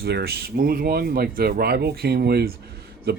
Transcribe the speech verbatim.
Their smooth one, like the Rival, came with the